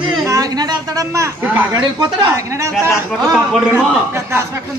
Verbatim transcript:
కాకినాడ వెళ్తాడమ్మా కాకినాడ వెళ్ళిపోతాడా కాకినాడ వెళ్తాడు